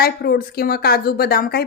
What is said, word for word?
dry fruits किंवा काजू बदाम काही